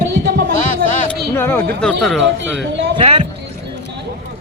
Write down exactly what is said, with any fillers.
ప్రీతమ మంత్రివర్యులకి వస్తారు సార్.